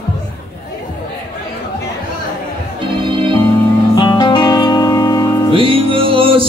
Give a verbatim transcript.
We will